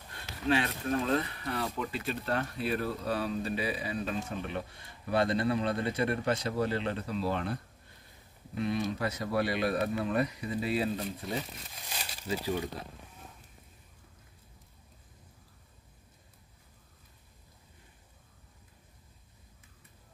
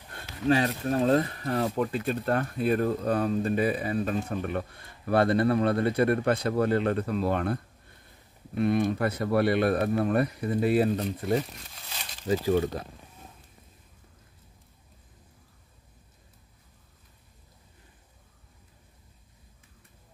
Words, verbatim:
നേരത്തെ നമ്മൾ പൊട്ടിച്ചെടുത്ത ഈ ഒരു ഇതിൻ്റെ എൻട്രൻസ് ഉണ്ടല്ലോ, അപ്പോൾ അതിന് നമ്മളതിൽ ചെറിയൊരു പശ പോലെയുള്ളൊരു സംഭവമാണ്, പശ പോലെയുള്ളത്. അത് നമ്മൾ ഇതിൻ്റെ ഈ എൻട്രൻസിൽ വെച്ച് കൊടുക്കുക.